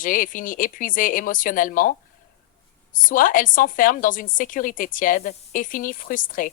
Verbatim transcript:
et finit épuisée émotionnellement, soit elle s'enferme dans une sécurité tiède et finit frustrée.